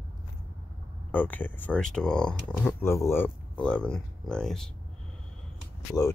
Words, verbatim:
Okay, first of all, level up, eleven, nice. Low